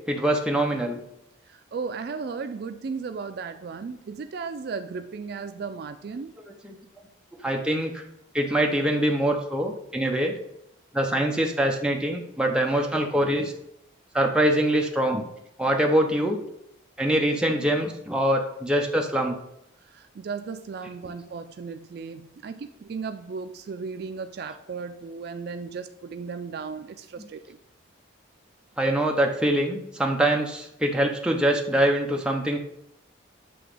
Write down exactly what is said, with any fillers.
It was phenomenal. Oh, I have heard good things about that one. Is it as uh, gripping as The Martian? I think it might even be more so, in a way. The science is fascinating, but the emotional core is surprisingly strong. What about you? Any recent gems or just a slump? Just the slump, unfortunately. I keep picking up books, reading a chapter or two, and then just putting them down. It's frustrating. I know that feeling. Sometimes it helps to just dive into something